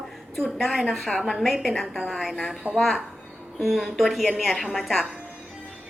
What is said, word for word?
จุดได้นะคะมันไม่เป็นอันตรายนะเพราะว่าอืมตัวเทียนเนี่ยทำมาจาก